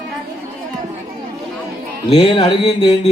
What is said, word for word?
నేను అడిగింది ఏంటి